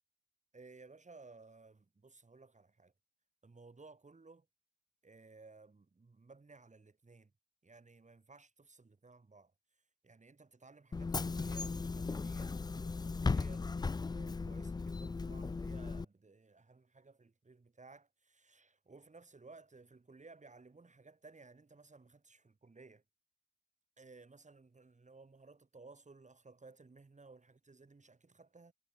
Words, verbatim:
إيه يا باشا، بص هقول لك على حاجة. الموضوع كله إيه، مبني على الاتنين. يعني ما ينفعش تفصل الاتنين عن بعض. يعني انت بتتعلم حاجات اساسيات واكاديميات، وديت آه، كويسة جدا طبعا، وهي بت- اهم حاجة في الكارير بتاعك. وفي نفس الوقت في الكلية بيعلمونا حاجات تانية، يعني انت مثلا ما خدتش في الكلية إيه مثلا اللي هو مهارات التواصل، اخلاقيات المهنة والحاجات اللي زي دي، مش اكيد خدتها.